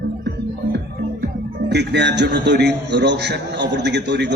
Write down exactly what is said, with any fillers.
kick নেয়ার জন্য তৈরি রওশন, অপরদিকে তৈরি